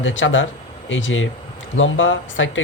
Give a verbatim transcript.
চাঁদার এই যে লম্বা সাইডটা